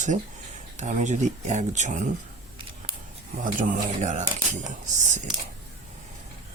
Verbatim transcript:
আছে। তা আমি যদি একজন ভদ্র মহিলা রাখি সে